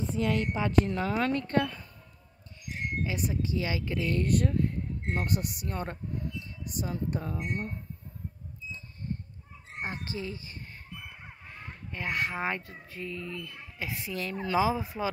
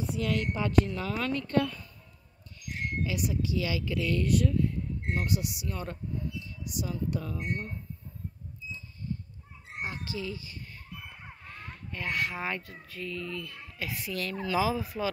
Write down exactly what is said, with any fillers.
Aí para dinâmica. Essa aqui é a igreja Nossa Senhora Santana. Aqui é a rádio de F M Nova Floresta.